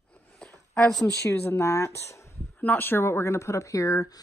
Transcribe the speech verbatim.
I have some shoes in that. I'm not sure what we're going to put up here.